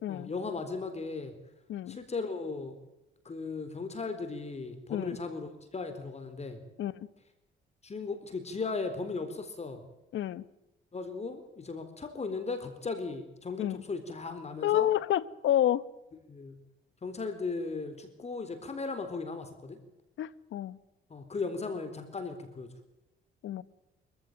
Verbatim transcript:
어, 응, 영화 마지막에 응, 실제로 그 경찰들이 범인을 응, 잡으러 지하에 들어가는데 응, 주인공 그 지하에 범인이 없었어. 응, 그래가지고 이제 막 찾고 있는데 갑자기 전기톱 응. 소리 쫙 나면서 어, 그 경찰들 죽고 이제 카메라만 거기 남았었거든. 어, 어, 그 영상을 잠깐 이렇게 보여줘. 어머.